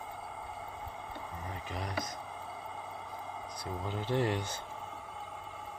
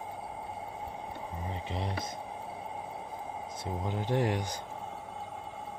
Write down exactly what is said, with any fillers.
Alright guys, see what it is.